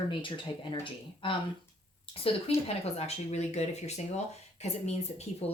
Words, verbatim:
nature type energy. Um, so the Queen of Pentacles is actually really good if you're single, because it means that people